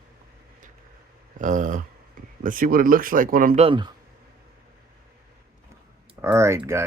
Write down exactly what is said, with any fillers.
Uh, let's see what it looks like when I'm done. All right, guys.